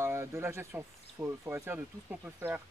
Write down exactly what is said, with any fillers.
de la gestion forestière, de tout ce qu'on peut faire